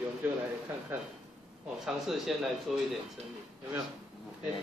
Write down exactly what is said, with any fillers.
我们就来看看，哦，尝试先来做一点整理，有没有？哎。